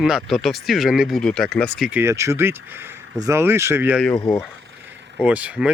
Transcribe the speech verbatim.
Надто товсті вже не буду так, наскільки я чудить. Залишив я його. Ось,